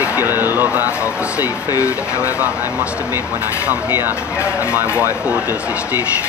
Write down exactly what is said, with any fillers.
Particular lover of seafood, however I must admit when I come here and my wife orders this dish,